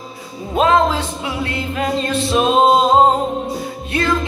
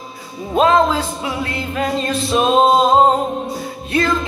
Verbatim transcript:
Always believe in your soul. You